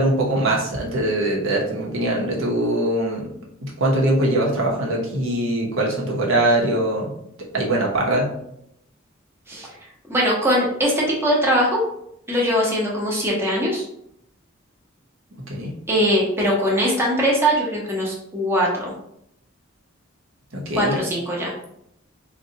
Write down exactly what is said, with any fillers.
Un poco más antes de, de darte mi opinión. ¿Tú cuánto tiempo llevas trabajando aquí? ¿Cuáles son tus horarios? ¿Hay buena paga? Bueno, con este tipo de trabajo lo llevo haciendo como siete años, Ok, eh, pero con esta empresa yo creo que unos cuatro, ok. cuatro o cinco ya.